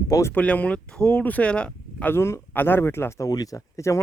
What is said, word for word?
पाऊस पडल्यामुळं थोडंसं याला अजून आधार भेटला असता ओलीचा, त्याच्यामुळं